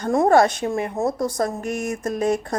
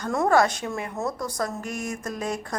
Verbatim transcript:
धनु राशि में हो तो संगीत, लेखन,